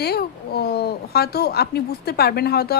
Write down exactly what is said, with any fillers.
হয়তো আপনি বুঝতে পারবেন, হয়তো